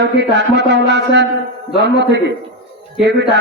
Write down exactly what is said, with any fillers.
কেউ কি টাকমাতা ওলা আছেন জন্ম থেকে? কেউ কি